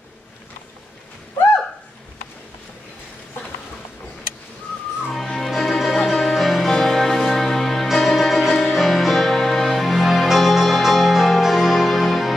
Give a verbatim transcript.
(no speech)